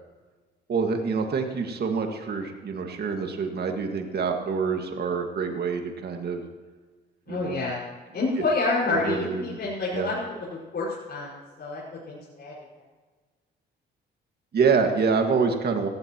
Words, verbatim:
Well, th you know, thank you so much for, you know, sharing this with me. I do think the outdoors are a great way to kind of, you Oh, know, yeah. get Enjoy our get rid of hardy, it. even, like, a Yeah. lot of people do porch ponds, so I'd look into that even. Yeah, yeah, I've always kinda